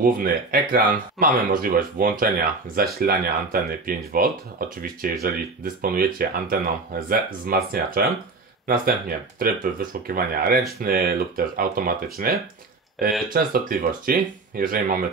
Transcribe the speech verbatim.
główny ekran. Mamy możliwość włączenia zasilania anteny pięć wolt, oczywiście jeżeli dysponujecie anteną ze wzmacniaczem. Następnie tryb wyszukiwania ręczny lub też automatyczny. Częstotliwości, jeżeli mamy